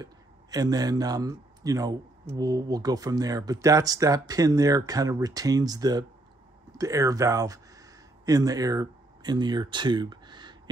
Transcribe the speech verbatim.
and then, um, you know, we'll, we'll go from there. But that's, that pin there kind of retains the, the air valve in the air, in the air tube.